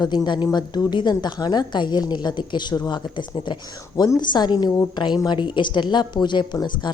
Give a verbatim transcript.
ದಿಂದ ನಿಮ್ಮ ದುಡಿದಂಥ ಹಣ ಕೈಯಲ್ಲಿ ನಿಲ್ಲೋದಕ್ಕೆ ಶುರು ಆಗುತ್ತೆ ಸ್ನೇಹಿತರೆ. ಒಂದು ಸಾರಿ ನೀವು ಟ್ರೈ ಮಾಡಿ, ಎಷ್ಟೆಲ್ಲ ಪೂಜೆ ಪುನಸ್ಕಾರ